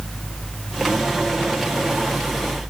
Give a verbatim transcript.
(no speech)